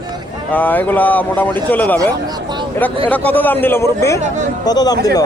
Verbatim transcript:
এগুলা মোটামুটি চলে যাবে। এটা এটা কত দাম দিল মুরব্বি? কত দাম দিল?